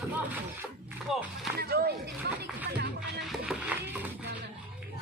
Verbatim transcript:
Oh, medyo.